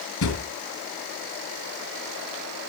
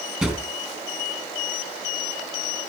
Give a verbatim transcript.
(no speech)